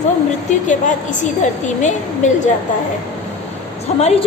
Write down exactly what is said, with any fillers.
वो मृत्यु के बाद इसी धरती में मिल जाता है। हमारी